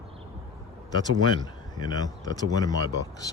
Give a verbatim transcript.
that's a win, you know, that's a win in my book. So